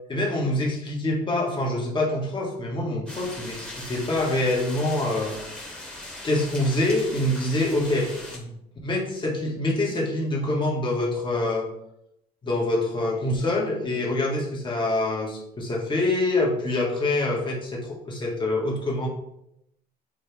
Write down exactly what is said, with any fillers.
Et même on nous expliquait pas, enfin je sais pas ton prof, mais moi mon prof il m'expliquait pas réellement euh, qu'est-ce qu'on faisait. Il nous disait ok, mettez cette, li- mettez cette ligne de commande dans votre euh, dans votre euh, console et regardez ce que ça ce que ça fait. Puis après euh, faites cette cette euh, haute commande